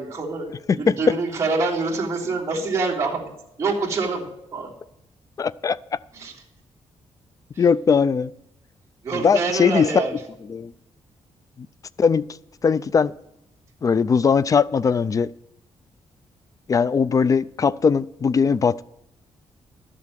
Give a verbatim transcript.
Konu geminin karadan yürütülmesi nasıl geldi Ahmet? Yok uçalım falan. Yok daha ne? Yok Ben şey değil, beğenirler yani. Titanic, Titanic'ten böyle buzdağına çarpmadan önce yani o böyle kaptanın bu gemi bat